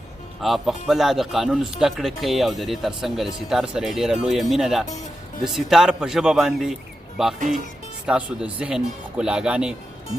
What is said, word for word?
په خپله د قانون زده کړه کوي او د دې ترڅنګ د ستار سره یې ډېره لویه مینه ده. د ستار په ژبه باندې باقي ستاسو د ذهن ښکلاګانې